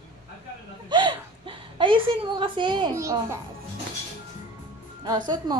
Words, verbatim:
Ayusin mo kasi. Oh. Oh, suot mo.